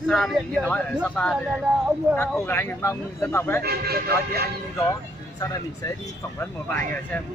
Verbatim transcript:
Sao thì như nói ở Sapa để các cô gái người Mông dân tộc ấy nói tiếng Anh gió. Sau đây mình sẽ đi phỏng vấn một vài người xem.